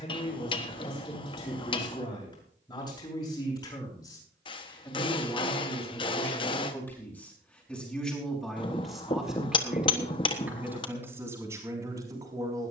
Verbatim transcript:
Henry was accustomed to prescribe, not to receive terms, and though the rivalry was negotiable for peace, his usual violence often carried committed offences which rendered the quarrel